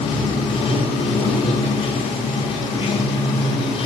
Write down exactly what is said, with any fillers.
(no speech)